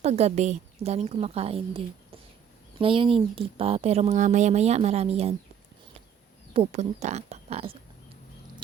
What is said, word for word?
paggabi, daming kumakain din. Ngayon hindi pa, pero mga maya-maya marami yan pupunta, papasok.